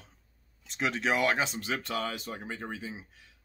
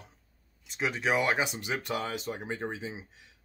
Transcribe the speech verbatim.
it's good to go. I got some zip ties so I can make everything